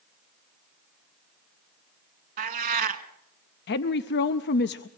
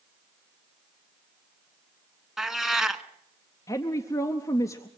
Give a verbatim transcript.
Henry thrown from his